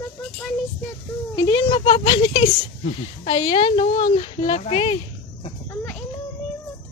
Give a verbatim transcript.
Mapapanis na to. Hindi yan mapapanis. Ayan, oh, ang laki.